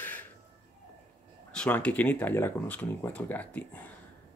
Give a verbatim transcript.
So anche che in Italia la conoscono in Quattro Gatti.